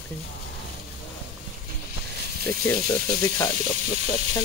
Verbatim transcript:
देखिए, उसे दिखा दो आप लोग को अच्छा